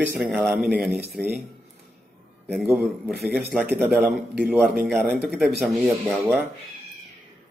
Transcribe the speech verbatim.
Sering alami dengan istri, dan gue berpikir setelah kita dalam di luar lingkaran itu kita bisa melihat bahwa